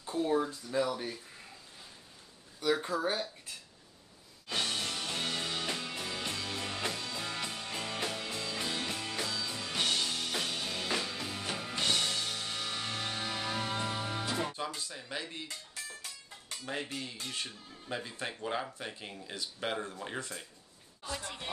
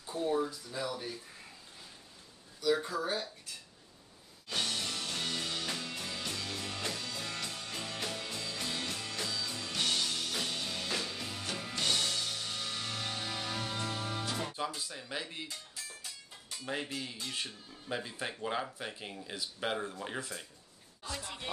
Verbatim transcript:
chords, the melody, they're correct. So I'm just saying, maybe, maybe you should maybe think what I'm thinking is better than what you're thinking. What's he doing?